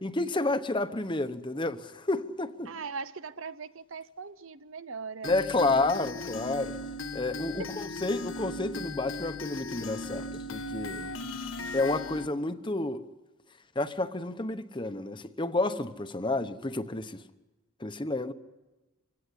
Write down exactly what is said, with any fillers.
Em quem que você vai atirar primeiro, entendeu? Ah, eu acho que dá pra ver quem tá escondido melhor. É, é claro, claro. É, o, o, conceito, o conceito do Batman é uma coisa muito engraçada, porque é uma coisa muito... Eu acho que é uma coisa muito americana, né? Assim, eu gosto do personagem, porque eu cresci, cresci lendo.